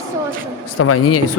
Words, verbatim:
Ісусом. Вставай, ні, Ісус.